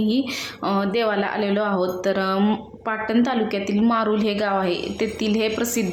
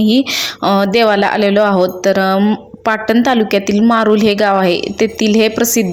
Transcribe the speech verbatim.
ही देवाला आलेलो आहोत. तर पाटण तालुक्यातील मारुल हे गाव आहे, तेथील हे प्रसिद्ध